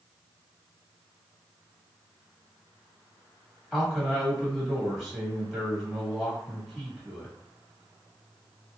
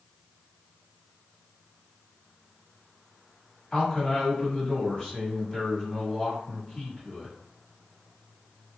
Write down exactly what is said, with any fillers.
How can I open the door, seeing that there is no lock nor key to it?